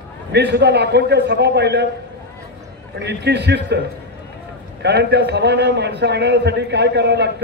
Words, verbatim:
मी सुद्धा लाखोंच्या सभा पाहिल्यात, पण इतकी शिस्त, कारण त्या सभांना माणसं आणण्यासाठी काय करावं लागतं